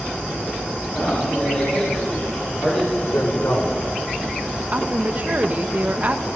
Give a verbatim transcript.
After maturity, they are apt